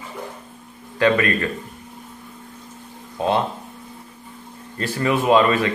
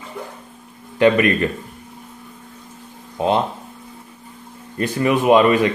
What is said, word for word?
Até briga. Ó. Esses meus varões aqui